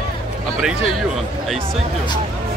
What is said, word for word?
Aprende aí, ó. É isso aí, ó.